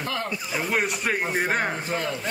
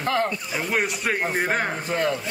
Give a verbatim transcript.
and we'll straighten it out.